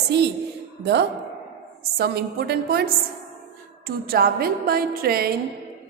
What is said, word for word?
See the some important points. To travel by train,